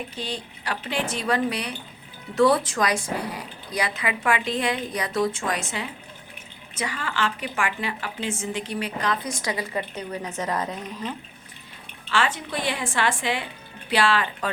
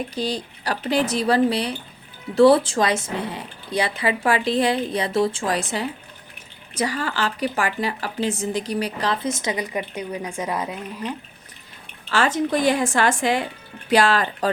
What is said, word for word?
कि अपने जीवन में दो चॉइस में है, या थर्ड पार्टी है या दो चॉइस हैं, जहां आपके पार्टनर अपनी ज़िंदगी में काफ़ी स्ट्रगल करते हुए नज़र आ रहे हैं। आज इनको यह एहसास है प्यार और